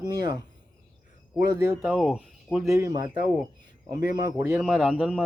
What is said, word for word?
આત્મીય કુળદેવતાઓ કુળદેવી માતાઓ અંબેમાં ઘોડિયારમાં રાંધણમાં